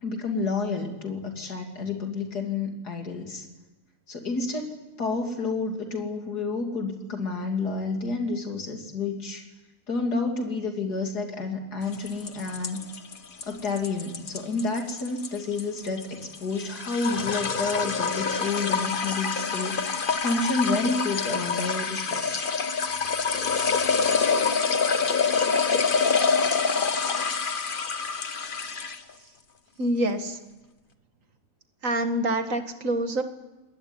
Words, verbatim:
become loyal to abstract Republican ideals. So instead, power flowed to whoever could command loyalty and resources, which turned out to be the figures like An- Antony and Octavian. So, in that sense, the Caesar's death exposed how little of the republic ruled the national state functioned when it could uh, divert respect. Yes, and that explosive